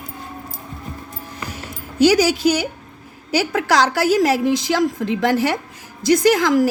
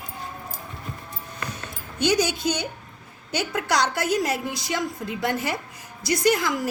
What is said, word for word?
ये देखिए एक प्रकार का ये मैग्नीशियम रिबन है जिसे हमने